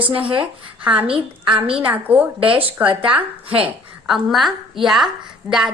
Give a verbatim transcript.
प्रश्न है, हामिद आमीना को डैश कहता है, अम्मा या दादी।